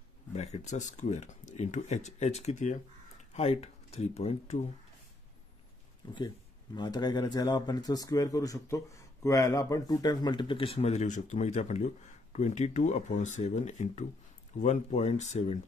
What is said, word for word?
ब्रॅकेटचा square into H. H किती आहे? Height three point two. Okay, मग आता काय करायचं, याला आपण स्क्वेअर करू शकतो किंवा याला आपण टू टाइम्स मल्टिप्लिकेशन मध्ये लिहू शकतो. मग इथे आपण लिहू twenty two upon seven into one point seven